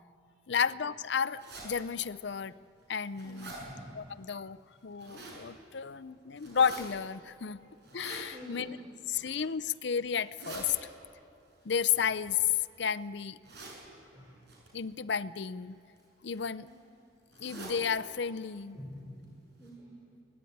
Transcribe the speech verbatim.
Lab dogs are German Shepherd and one of the who what, uh, name Rottweiler. May seem scary at first. Their size can be intimidating, even if they are friendly.